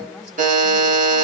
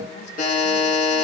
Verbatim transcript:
(no speech)